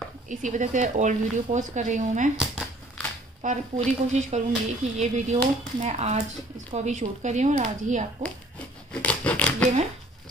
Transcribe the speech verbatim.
इसी वजह से ओल्ड वीडियो पोस्ट कर रही हूँ मैं, पर पूरी कोशिश करूँगी कि ये वीडियो मैं आज इसको अभी शूट कर रही हूँ और आज ही आपको ये मैं